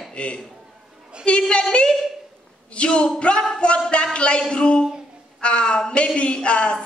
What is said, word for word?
Eh. Even if you brought forth that light through uh, maybe uh,